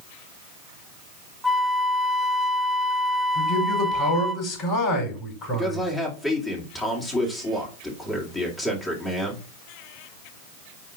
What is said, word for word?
We give you the power of the sky, we cried. Because I have faith in Tom Swift's luck, declared the eccentric man.